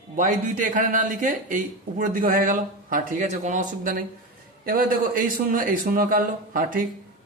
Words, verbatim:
By দুইটা এখানে না লিখে এই উপরের দিকে হয়ে গেল, হ্যাঁ ঠিক আছে, কোনো অসুবিধা নেই। এবার দেখো এই শূন্য এই শূন্য কাটলো, হ্যাঁ ঠিক।